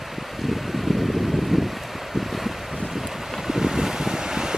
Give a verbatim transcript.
(no speech)